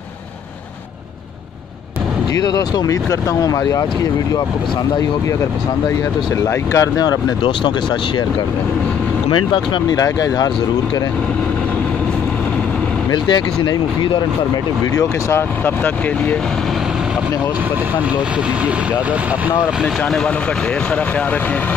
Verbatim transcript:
जी तो दोस्तों, उम्मीद करता हूँ हमारी आज की ये वीडियो आपको पसंद आई होगी। अगर पसंद आई है तो इसे लाइक कर दें और अपने दोस्तों के साथ शेयर कर दें। कमेंट बॉक्स में अपनी राय का इजहार ज़रूर करें। मिलते हैं किसी नई मुफीद और इन्फॉर्मेटिव वीडियो के साथ। तब तक के लिए अपने होस्ट फतेह खान ब्लॉग को दीजिए इजाज़त। अपना और अपने चाहने वालों का ढेर सारा ख्याल रखें।